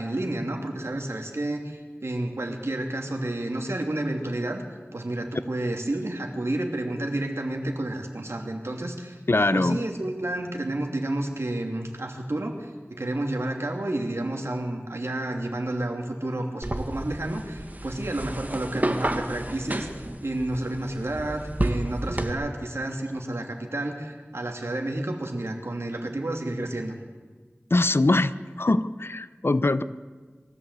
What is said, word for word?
en línea, ¿no? Porque sabes, ¿sabes qué? En cualquier caso de, no sé, alguna eventualidad, pues mira, tú puedes ir, acudir y preguntar directamente con el responsable. Entonces, pues sí, Claro. es un plan que tenemos, digamos que mm, a futuro, que queremos llevar a cabo y digamos aún allá llevándolo a un futuro pues un poco más lejano, pues sí, a lo mejor colocar un par de franquicias en nuestra misma ciudad, en otra ciudad, quizás irnos a la capital, a la Ciudad de México, pues mira, con el objetivo de seguir creciendo. ¡A su madre! Oh, pero